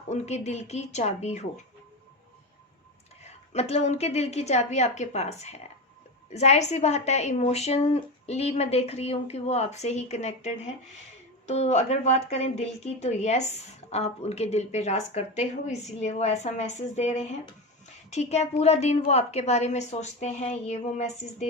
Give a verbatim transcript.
उनके दिल की चाबी हो, मतलब उनके दिल की चाबी आपके पास है। जाहिर सी बात है इमोशनली मैं देख रही हूँ कि वो आपसे ही कनेक्टेड है। तो अगर बात करें दिल की तो यस, आप उनके दिल पे राज करते हो, इसीलिए वो ऐसा मैसेज दे रहे हैं। ठीक है, पूरा दिन वो आपके बारे में सोचते हैं, ये वो मैसेज दे